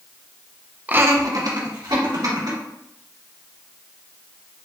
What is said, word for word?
(no speech)